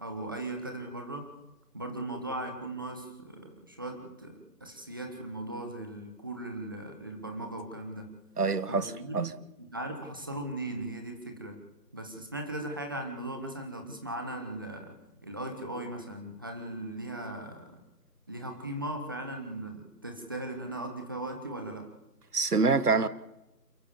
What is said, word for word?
او اي اكاديمي بره، برضو الموضوع هيكون ناقص شوية اساسيات في الموضوع زي الكور لل- للبرمجة والكلام ده. ايوه حصل حصل. مش عارف احصله منين، هي دي الفكرة. بس سمعت كذا حاجة عن الموضوع، مثلا لو تسمع عنها الاي تي اي مثلا، هل ليها ليها قيمة فعلا تستاهل ان انا اقضي فيها وقتي ولا لا؟ سمعت عن